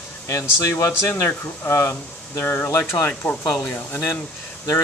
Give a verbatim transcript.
and see what's in their um, their electronic portfolio. And then